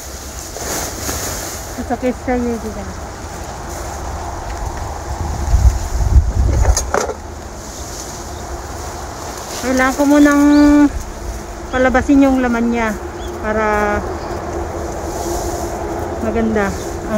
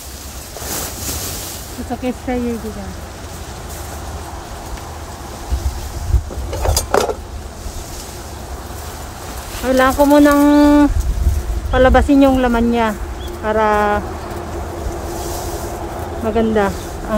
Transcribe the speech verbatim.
Ito que está ahí, digamos. Kailangan ko munang palabasin yung laman niya para maganda.